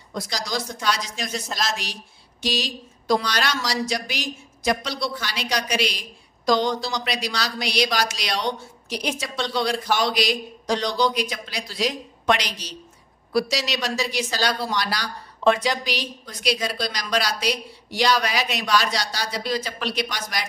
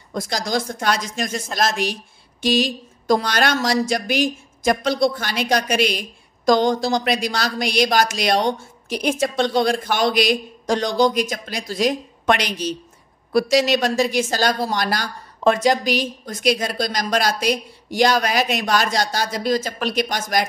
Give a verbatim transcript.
उसका दोस्त था जिसने उसे सलाह दी कि तुम्हारा मन जब भी चप्पल को खाने का करे तो तुम अपने दिमाग में ये बात ले आओ कि इस चप्पल को अगर खाओगे तो लोगों की चप्पलें तुझे पड़ेंगी। कुत्ते ने बंदर की सलाह को माना और जब भी उसके घर कोई मेंबर आते या वह कहीं बाहर जाता, जब भी वो चप्पल के पास बैठ